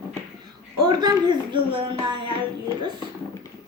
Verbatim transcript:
Oradan hızlılığını ayarlıyoruz.